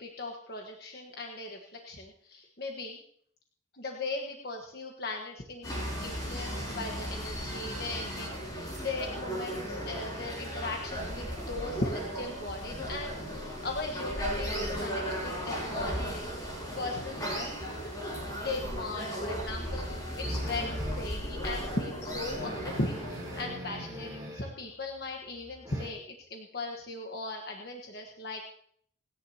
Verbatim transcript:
bit of projection and a reflection. Maybe the way we perceive planets is influenced by the energy they emit, their movements, uh, their interactions with those celestial bodies, and our human connect with them on a personal level. Take Mars, for example. It's red, fairy, and seems so possessive and passionate. Some people might even say it's impulsive or adventurous, like